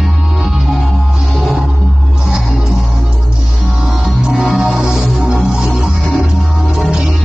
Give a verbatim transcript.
(no speech)